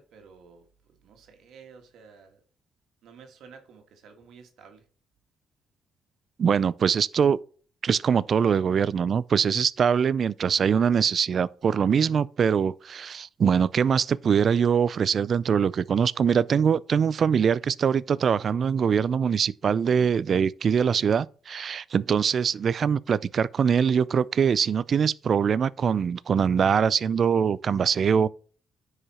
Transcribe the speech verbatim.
pero pues no sé, o sea, no me suena como que sea algo muy estable. Bueno, pues esto es como todo lo de gobierno, ¿no? Pues es estable mientras hay una necesidad por lo mismo, pero bueno, ¿qué más te pudiera yo ofrecer dentro de lo que conozco? Mira, tengo, tengo un familiar que está ahorita trabajando en gobierno municipal de, de aquí de la ciudad. Entonces, déjame platicar con él. Yo creo que si no tienes problema con, con andar haciendo cambaceo